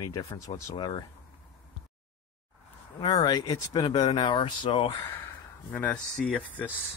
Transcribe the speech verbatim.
any difference whatsoever. Alright, it's been about an hour, so I'm gonna see if this